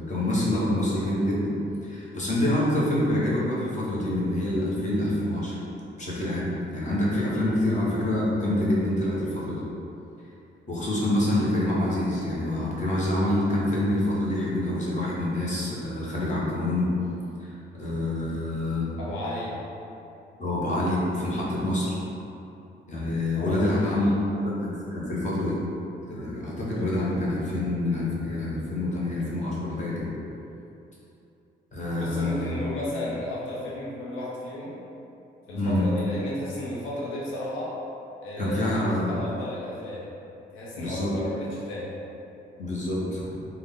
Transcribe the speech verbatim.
كان ممثل ناطق مصري جامد جدا. بس انت ايه اكتر فيلم بيعجبك بقى في الفترة دي اللي هي ال ألفين ل ألفين وعشرة بشكل عام؟ يعني عندك في افلام كتير على فكرة جامدة جدا طلعت الفترة دي، وخصوصا مثلا لكريم عبد العزيز. يعني هو كريم عبد العزيز عمل كام فيلم الفترة دي حلوين قوي، زي واحد من الناس، آه، خارج على القانون، آه، ابو علي. هو ابو علي في محطة مصر. يعني ولاد اه. العم عمل في في الفترة دي. اعتقد ولاد العم كان ألفين من ألف يعني ألفين وتمانية ألفين وعشرة حاجة كده. بص، آه، ممكن نقول مثلا ان اكتر فيلم كل واحد فيهم في الفترة مم. دي، لان تحس ان الفترة دي بصراحة آه، كان دي فيها. فترة افضل الافلام. تحس ان بالظبط. اكتر ريتش تاني. بالظبط.